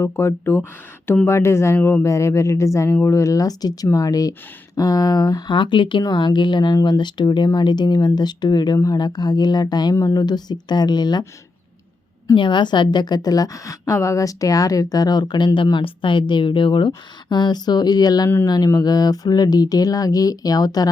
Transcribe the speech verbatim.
ಕೊಟ್ಟು ತುಂಬ ಡಿಸೈನ್ಗಳು ಬೇರೆ ಬೇರೆ ಡಿಸೈನ್ಗಳು ಎಲ್ಲ ಸ್ಟಿಚ್ ಮಾಡಿ ಹಾಕ್ಲಿಕ್ಕೇನೂ ಆಗಿಲ್ಲ. ನನಗೆ ಒಂದಷ್ಟು ವಿಡಿಯೋ ಮಾಡಿದ್ದೀನಿ, ಒಂದಷ್ಟು ವಿಡಿಯೋ ಮಾಡೋಕ್ಕಾಗಿಲ್ಲ, ಟೈಮ್ ಅನ್ನೋದು ಸಿಗ್ತಾ ಇರಲಿಲ್ಲ. ಯಾವಾಗ ಸಾಧ್ಯಕ್ಕತ್ತಲ್ಲ ಆವಾಗ ಅಷ್ಟು ಯಾರು ಇರ್ತಾರೋ ಅವ್ರ ಕಡೆಯಿಂದ ಮಾಡಿಸ್ತಾ ಇದ್ದೆ ವಿಡಿಯೋಗಳು. ಸೊ ಇದೆಲ್ಲನೂ ನಾನು ನಿಮಗೆ ಫುಲ್ ಡೀಟೇಲಾಗಿ ಯಾವ ಥರ